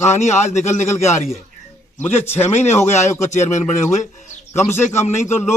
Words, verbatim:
कहानी आज निकल निकल के आ रही है। मुझे छह महीने हो गए आयोग का चेयरमैन बने हुए, कम से कम नहीं तो लोग